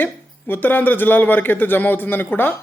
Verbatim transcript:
ఉత్తరాంధ్ర జిల్లాల వరకు అయితే జమ అవుతుందని కూడా